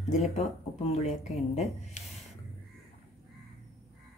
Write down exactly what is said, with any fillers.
ഇതിലിപ്പോൾ ഉപ്പും പുളിയൊക്കെ ഉണ്ട്.